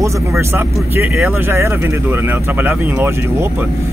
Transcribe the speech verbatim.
a conversar porque ela já era vendedora, né? Ela trabalhava em loja de roupa